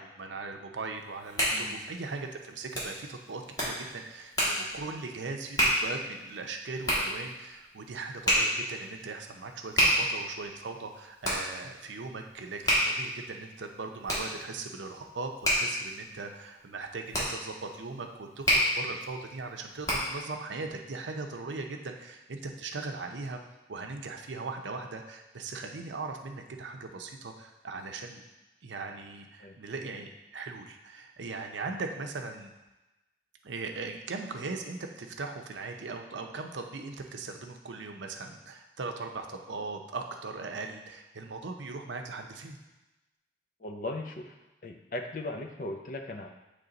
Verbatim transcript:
من على الموبايل وعلى اللابتوب وفي اي حاجه انت بتمسكها بقى في تطبيقات كتير جدا، وكل جهاز فيه تطبيقات من الاشكال والالوان، ودي حاجه طبيعيه جدا ان انت يحصل معاك شويه لخبطه وشويه فوضى آه في يومك، لكن طبيعي جدا ان انت برضه مع الوقت تحس بالارهاق وتحس بان انت محتاج ان انت تظبط يومك وتخرج بره الفوضى دي علشان تقدر تنظم حياتك. دي حاجه ضروريه جدا انت بتشتغل عليها وهننجح فيها واحده واحده، بس خليني اعرف منك كده حاجه بسيطه علشان يعني نلاقي يعني حلول. يعني عندك مثلا إيه، إيه، كم جهاز انت بتفتحه في العادي، او او كم تطبيق انت بتستخدمه في كل يوم؟ مثلا ثلاث اربع تطبيقات، اكتر اقل؟ الموضوع بيروح معاك لحد فين؟ والله شوف، أي- اكدب عليك لو قلت لك انا